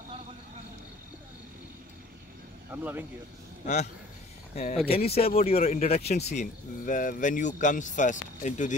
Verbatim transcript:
I'm loving here. Uh, uh, okay. Can you say about your introduction scene when you comes first into the